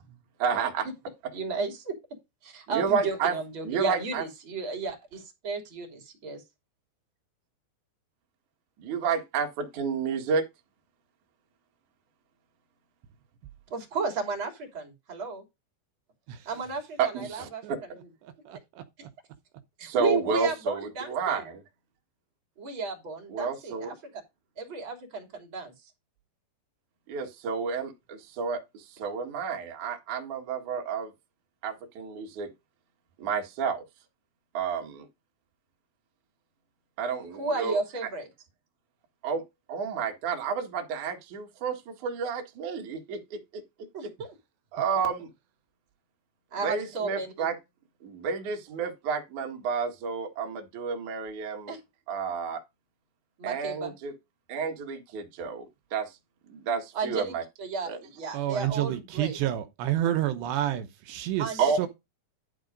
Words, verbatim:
Eunice. I'm like, joking, I'm, I'm joking. Yeah, like, Eunice. You, yeah, it's spelled Eunice, yes. You like African music? Of course, I'm an African. Hello. I'm an African. I love African music. So, we, well, we are so would I. We are born well, dancing. So, Africa. Every African can dance. Yes, so am so so am I. I. I'm a lover of African music myself. Um, I don't. Who know. Are your favorite? I, oh, oh my God! I was about to ask you first before you asked me. um, Lady so Smith, many. Black Lady Smith, Black Mambazo, Amadou Mariam, uh, Angel, Angelique Kidjo. That's. That's few Angelique, of my yeah, yeah. Oh, Angelique Kidjo. I heard her live. She is Angelique. so